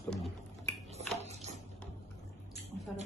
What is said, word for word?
Masarap.